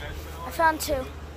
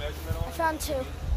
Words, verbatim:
I found two.